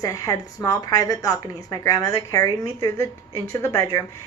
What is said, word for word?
had small private balconies. My grandmother carried me through the into the bedroom